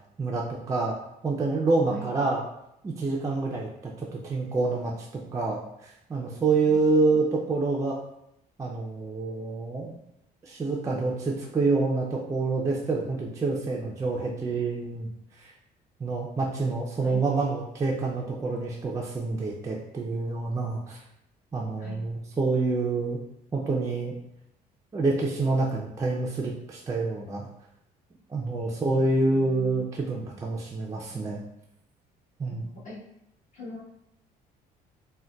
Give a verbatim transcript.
村とか、本当にローマからいちじかんぐらい行ったちょっと近郊の町とか、あのそういうところが、あのー静かで落ち着くようなところですけど、本当に中世の城壁の町のそのままの景観のところに人が住んでいてっていうような、あのはい。そういう本当に歴史の中にタイムスリップしたような、あのそういう気分が楽しめますね。うん、え、その